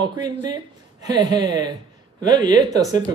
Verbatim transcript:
Quindi eh, la Rieta sempre